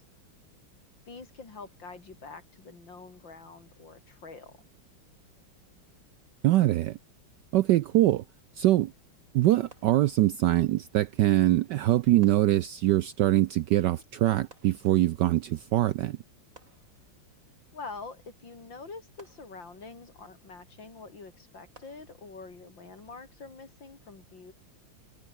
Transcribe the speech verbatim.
These can help guide you back to the known ground or a trail. Got it. Okay, cool. So, what are some signs that can help you notice you're starting to get off track before you've gone too far then? Well, if you notice the surroundings aren't matching what you expected or your landmarks are missing from view,